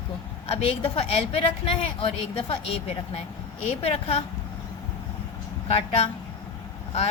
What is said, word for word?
को। अब एक दफ़ा एल पे रखना है और एक दफ़ा ए पे रखना है। ए पे रखा, काटा,